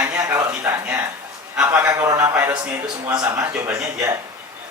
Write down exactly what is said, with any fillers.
Hanya kalau ditanya, apakah coronavirusnya itu semua sama? Jawabannya ya.